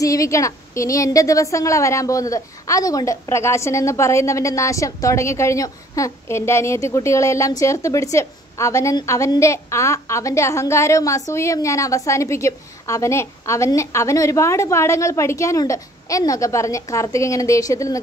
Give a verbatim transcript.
ജീവിക്കണം. ഇനി എൻ്റെ ദിവസങ്ങളാണ് വരാൻ പോകുന്നത്. അതുകൊണ്ട് പ്രകാശൻ എന്ന് പറയുന്നവൻ്റെ നാശം തുടങ്ങിക്കഴിഞ്ഞു. എൻ്റെ അനിയത്തി കുട്ടികളെല്ലാം ചേർത്ത് പിടിച്ച് അവൻ അവൻ്റെ ആ അവൻ്റെ അഹങ്കാരവും അസൂയയും ഞാൻ അവസാനിപ്പിക്കും. അവനെ അവന് അവന് ഒരുപാട് പാഠങ്ങൾ പഠിക്കാനുണ്ട് എന്നൊക്കെ പറഞ്ഞ് കാർത്തിക് ഇങ്ങനെ ദേഷ്യത്തിൽ